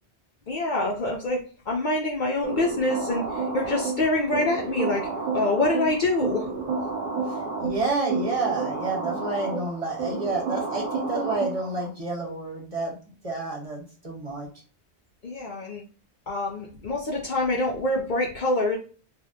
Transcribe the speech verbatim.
Yeah, so I was like, I'm minding my own business and you're just staring right at me like, oh, what did I do? Yeah, yeah, yeah. That's why I don't like. Uh, yeah, that's. I think that's why I don't like yellow or that. Yeah, that's too much. Yeah, and um, most of the time I don't wear bright colored.